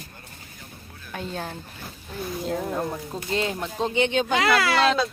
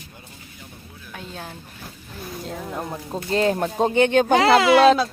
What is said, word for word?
Ayan. Ayan. O, magkugi. Magkugi yung panghaglot.